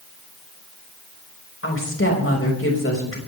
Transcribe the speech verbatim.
Our stepmother gives us